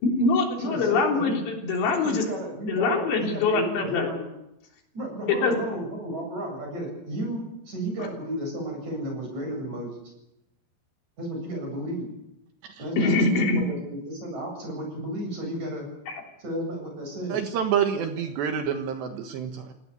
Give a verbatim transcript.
No, the, the language, the, the language is, the language don't accept that. Bro, it does. Hold on, hold on, Robert, I get it. You, see, you got to believe that somebody came that was greater than Moses. That's what you got to believe. That's it's the opposite of what you believe, so you got to tell them what that says. Take somebody and be greater than them at the same time.